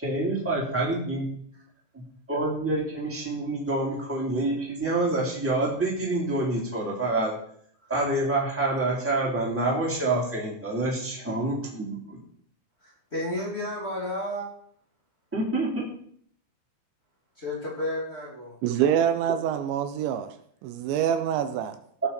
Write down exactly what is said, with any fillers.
خیلی فرید این بازیایی که میشین نگاه میکنی یه چیزی هم ازش یاد بگیرین دونی تو رو فقط برای وقت هردر کردن نباشه آخه این داداش چون بینیو بیار بالا چرت و پرت نگو زر نزن مازیار زر نزن